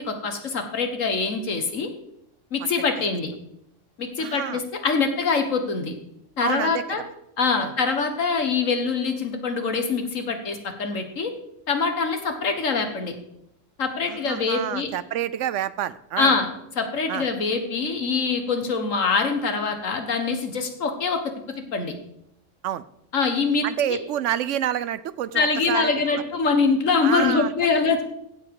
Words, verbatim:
కొ ఫస్ట్ సెపరేట్‌గా ఏంచేసి mixie పట్టేయండి. పట్టేసేసుకోవాలి. Mixie ఆహా! పట్టేస్తే అది మెత్తగా అయిపోతుంది. ఆ! అదే తర్వాత కదా! ఆ! తర్వాత ఈ వెల్లుల్లి, చింతపండు గూడేసి మిక్సీ పట్టేసి పక్కన బెట్టి, టమాటాల్ని సెపరేట్‌గా వేపండి. సెపరేట్‌గా ఆహాహా! వేపి సెపరేట్‌గా వేపాలి. ఆ! ఆ! ఆ! సెపరేట్‌గా వేపి ఈ కొంచెం ఆరిన తర్వాత దాన్నేసి జస్ట్ ఒకే ఒక్క తిప్పు తిప్పండి. అవును. ఆ! ఈ అంటే మిర్చి ఎక్కువ నలిగి నలగనట్టు కొంచెం నలిగి ఒక్కసారే తిప్పాలి. నలగనట్టు మన ఇంట్లో ఆ! అమ్మ రొట్టె ఎలా